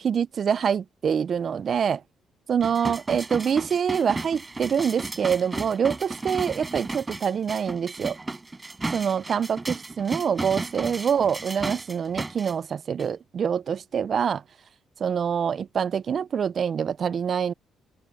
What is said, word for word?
期日で入っているので、その、えーと、ビーシーエー は入ってるんですけれども、量としてやっぱりちょっと足りないんですよ。そのタンパク質の合成を促すのに機能させる量としては、その一般的なプロテインでは足りない